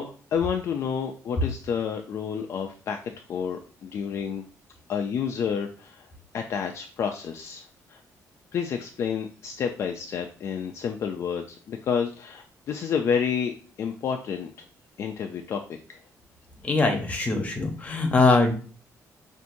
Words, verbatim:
I want to know what is the role of packet core during a user attach process. Please explain step by step in simple words because this is a very important interview topic. Yeah, yeah, sure, sure. Uh,